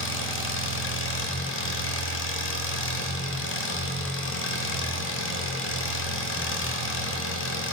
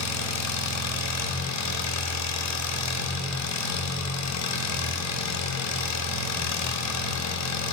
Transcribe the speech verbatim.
(no speech)